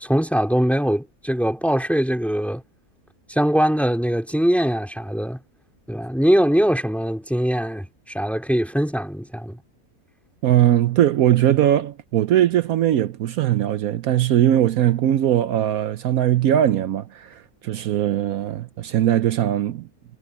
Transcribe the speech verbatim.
从小都没有这个报税这个相关的那个经验呀啥的，对吧？你有你有什么经验啥的可以分享一下吗？嗯，对，我觉得我对这方面也不是很了解，但是因为我现在工作，呃，相当于第二年嘛，就是现在就想